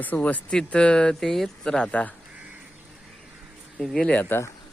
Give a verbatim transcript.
असं वस्तीत ते येत राहता, ते गेले आता.